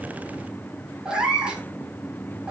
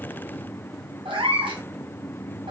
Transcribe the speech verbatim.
(no speech)